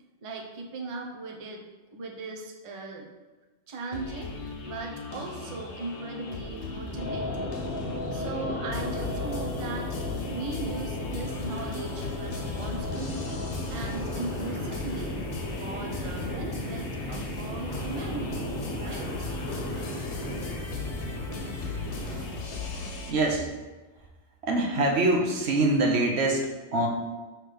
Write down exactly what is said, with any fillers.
like keeping up with it with is uh, challenging but also incredibly motivating. So I just hope that we use this knowledge responsibly and inclusively for the benefit of all humanity, right? Yes. And have you seen the latest on